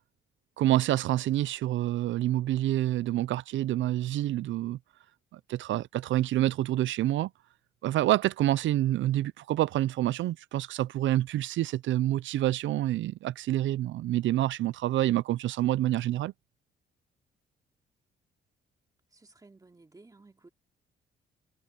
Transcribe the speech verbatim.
Commencer à se renseigner sur, heu, l'immobilier de mon quartier, de ma ville, de ouais, peut-être à quatre-vingts kilomètres autour de chez moi. Enfin, ouais, peut-être commencer une un début, pourquoi pas prendre une formation? Je pense que ça pourrait impulser cette, heu, motivation et accélérer ma mes démarches et mon travail et ma confiance en moi de manière générale. Ce serait une bonne idée, hein, écoute.